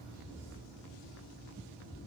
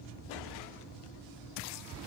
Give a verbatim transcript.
(no speech)